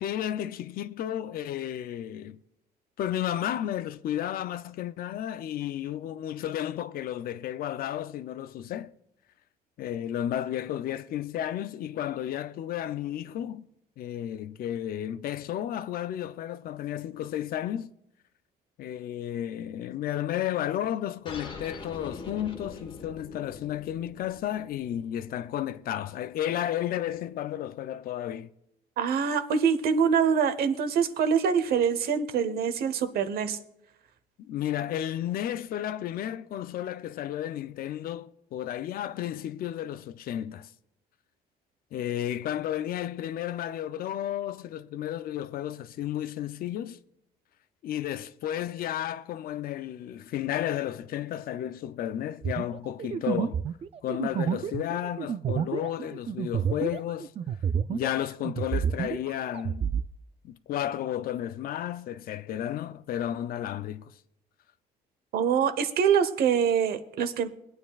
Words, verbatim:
Sí, desde chiquito, eh, pues mi mamá me los cuidaba más que nada y hubo mucho tiempo que los dejé guardados y no los usé. Eh, los más viejos, diez quince años, y cuando ya tuve a mi hijo, eh, que empezó a jugar videojuegos cuando tenía cinco o seis años, eh, me armé de valor, los conecté todos juntos, hice una instalación aquí en mi casa y, y están conectados. Él, él de vez en cuando los juega todavía. Ah, oye, y tengo una duda. Entonces, ¿cuál es la diferencia entre el N E S y el Super N E S? Mira, el N E S fue la primera consola que salió de Nintendo por allá a principios de los ochentas. Eh, cuando venía el primer Mario Bros. Y los primeros videojuegos así muy sencillos. Y después ya como en el finales de los ochenta salió el Super N E S, ya un poquito con más velocidad, más colores, los videojuegos. Ya los controles traían cuatro botones más, etcétera, ¿no? Pero aún alámbricos. Oh, es que los que los que